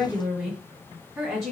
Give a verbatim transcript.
regularly. Her education